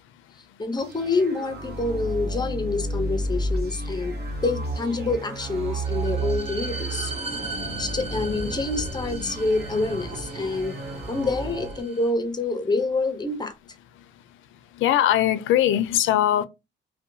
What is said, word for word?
And hopefully, more people will join in these conversations and take tangible actions in their own communities. St- I mean, change starts with awareness, and from there, it can grow into real world impact. Yeah, I agree. So